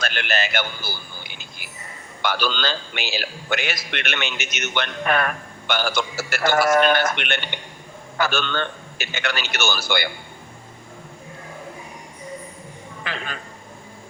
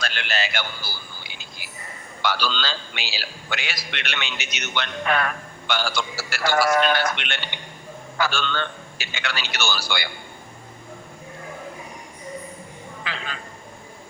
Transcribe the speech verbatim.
നല്ലൊരു ലാഗ് ആവുമെന്ന് തോന്നുന്നു എനിക്ക്. അപ്പൊ അതൊന്ന് ഒരേ സ്പീഡിൽ മെയിൻറ്റെയിൻ ചെയ്ത് പോകാൻ സ്പീഡിൽ അതൊന്ന് ശരിയാക്കണമെന്ന് എനിക്ക് തോന്നുന്നു സ്വയം.